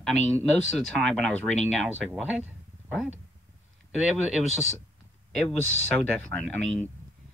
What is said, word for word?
I mean, most of the time when I was reading it, I was like, what? What? It was, it was just, it was so different. I mean,